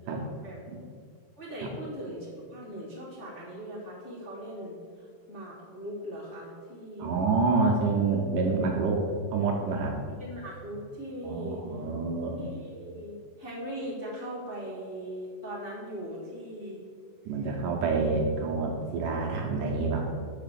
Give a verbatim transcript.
อุ๊ยแต่พูดถึงอีกภาคหนึ่งชอบฉากอันนี้ด้วยนะคะที่เขาเล่นหมากรุกเหรอคะที่อ๋อซึ่งเป็นหมากรุกพ่อมดนะครับเป็นหมากรุกที่อ๋อที่แฮร์รี่จะเข้าไปตอนนั้นอยู่ที่มันจะเข้าไปเอาศิลาธรรมอะไรอย่างงี้เปล่า